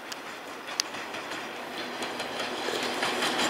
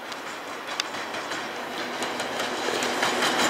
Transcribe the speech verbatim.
(no speech)